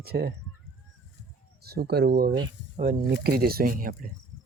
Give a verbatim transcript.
છે શું કરવું હવે હવે નીકળી જઈશું અહીં આપણે